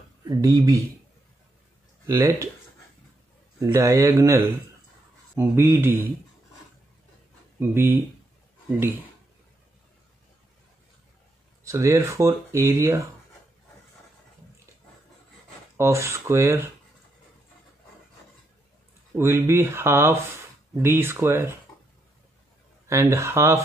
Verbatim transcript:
D B. Let diagonal B D be D. So therefore area of square will be half D square and half